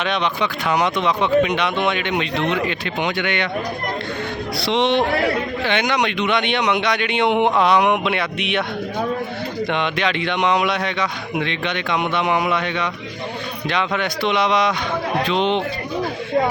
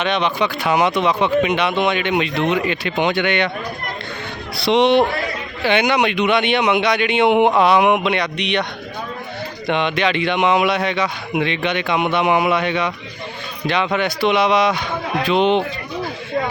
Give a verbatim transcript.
ਸਾਰਿਆਂ ਵੱਖ-ਵੱਖ ਥਾਵਾਂ ਤੋਂ ਵੱਖ-ਵੱਖ ਪਿੰਡਾਂ ਤੋਂ ਆ ਜਿਹੜੇ ਮਜ਼ਦੂਰ ਇੱਥੇ ਪਹੁੰਚ ਰਹੇ ਆ। ਸੋ ਇਹਨਾਂ ਮਜ਼ਦੂਰਾਂ ਦੀਆਂ ਮੰਗਾਂ ਜਿਹੜੀਆਂ ਉਹ ਆਮ ਬੁਨਿਆਦੀ ਆ। ਤਾਂ ਦਿਹਾੜੀ ਦਾ ਮਾਮਲਾ ਹੈਗਾ, ਨਰੇਗਾ ਦੇ ਕੰਮ ਦਾ ਮਾਮਲਾ ਹੈਗਾ, ਜਾਂ ਫਿਰ ਇਸ ਤੋਂ ਇਲਾਵਾ ਜੋ